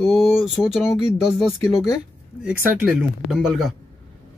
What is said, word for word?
तो सोच रहा हूँ कि दस दस किलो के एक सेट ले लूँ डंबल का।